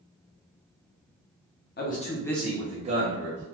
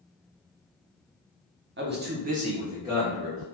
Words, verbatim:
I was too busy with the gun to reply.